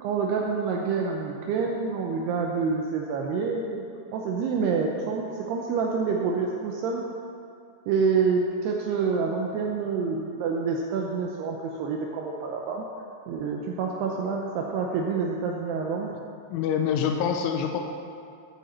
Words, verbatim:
Quand on regarde même la guerre en Ukraine, on regarde euh, ses alliés, on se dit, mais Trump, c'est comme s'il est en train de les produire tout seul. Et peut-être euh, à long terme, euh, la- les États-Unis seront plus solides comme auparavant. Et tu ne penses pas cela que ça peut affaiblir les États-Unis à la longue? Mais, mais je pense, je pense